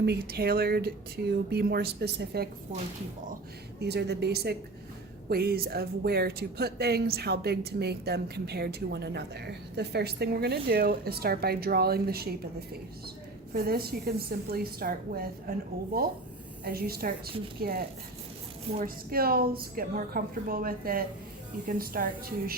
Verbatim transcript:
be tailored to be more specific for people. These are the basic ways of where to put things, how big to make them compared to one another. The first thing we're going to do is start by drawing the shape of the face. For this, you can simply start with an oval. As you start to get more skills, get more comfortable with it, you can start to